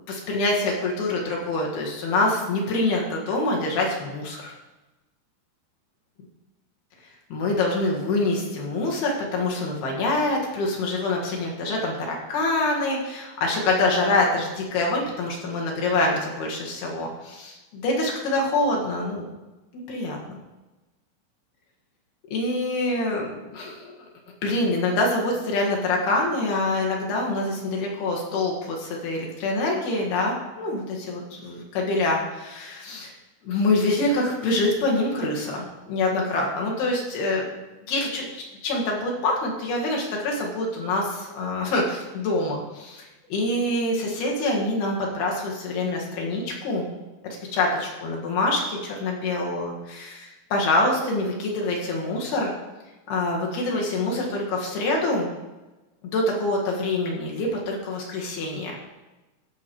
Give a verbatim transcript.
Воспринятие культуры другое. То есть у нас не принято дома держать мусор. Мы должны вынести мусор, потому что он воняет, плюс мы живем на последнем этаже, там тараканы, а еще когда жара, это же дикая вонь, потому что мы нагреваемся больше всего. Да и даже когда холодно, ну, неприятно. И, блин, иногда заводятся реально тараканы, а иногда у нас здесь недалеко столб вот с этой электроэнергией, да, ну, вот эти вот кабеля. Мы видели, как бежит по ним крыса неоднократно. Ну, то есть, э, если чё- чем-то будет пахнуть, то я уверена, что эта крыса будет у нас э, дома. И соседи, они нам подбрасывают все время страничку, распечаточку на бумажке черно-белую. Пожалуйста, не выкидывайте мусор. а, Выкидывайте мусор только в среду до такого-то времени, либо только в воскресенье.